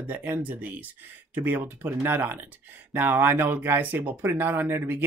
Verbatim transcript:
the ends of these to be able to put a nut on it. Now, I know guys say, well, put a nut on there to begin